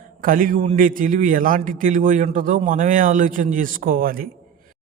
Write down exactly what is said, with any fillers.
కలిగి ఉండే తెలివి ఎలాంటి తెలివి ఉంటుందో మనమే ఆలోచన చేసుకోవాలి.